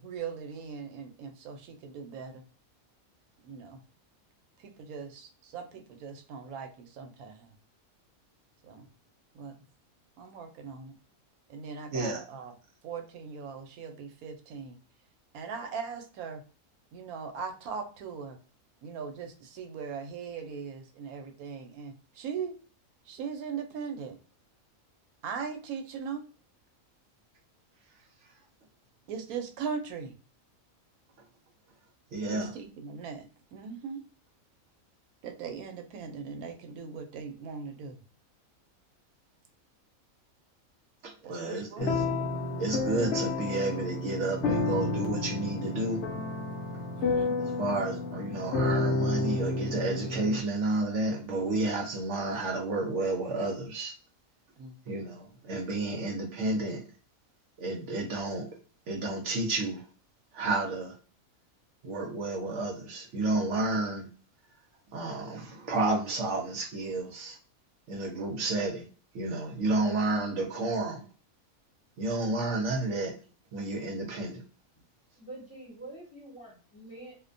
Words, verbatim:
reel it in, and, and so she could do better. You know, people just, some people just don't like you sometimes. So, but I'm working on it. And then I got yeah. a fourteen-year-old, she'll be fifteen. And I asked her, you know, I talked to her, you know, just to see where her head is and everything. And she, she's independent. I ain't teaching them. It's this country. Yeah. It's teaching them that. Mm-hmm. That they independent and they can do what they want to do. Well, it's, it's, it's good to be able to get up and go do what you need to do. As far as, you know, earn money or get the education and all of that. But we have to learn how to work well with others. Mm-hmm. You know, and being independent, it, it don't it don't teach you how to work well with others. You don't learn um, problem solving skills in a group setting. You know, you don't learn decorum. You don't learn none of that when you're independent. But gee, what if you weren't meant